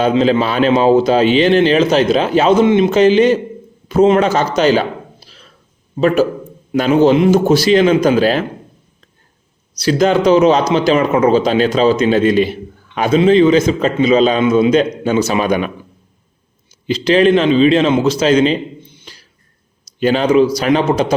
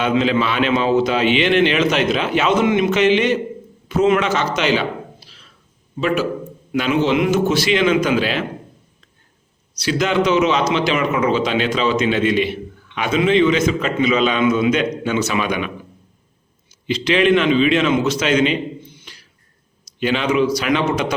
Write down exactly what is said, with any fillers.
ಆದಮೇಲೆ ಆನೆ ಮಾವುತ ಏನೇನು ಹೇಳ್ತಾ ಇದ್ದೀರಾ ಯಾವುದನ್ನು ನಿಮ್ಮ ಕೈಯಲ್ಲಿ ಪ್ರೂವ್ ಮಾಡೋಕೆ ಆಗ್ತಾ ಇಲ್ಲ. ಬಟ್ ನನಗೊಂದು ಖುಷಿ ಏನಂತಂದರೆ ಸಿದ್ಧಾರ್ಥ ಅವರು ಆತ್ಮಹತ್ಯೆ ಮಾಡ್ಕೊಂಡ್ರು ಗೊತ್ತಾ ನೇತ್ರಾವತಿ ನದಿಲಿ, ಅದನ್ನು ಇವ್ರ ಹೆಸರು ಕಟ್ಟನಿಲ್ವಲ್ಲ ಅನ್ನೋದೊಂದೇ ನನಗೆ ಸಮಾಧಾನ. ಇಷ್ಟೇಳಿ ನಾನು ವಿಡಿಯೋನ ಮುಗಿಸ್ತಾ ಇದ್ದೀನಿ. ಏನಾದರೂ ಸಣ್ಣ ಪುಟ್ಟ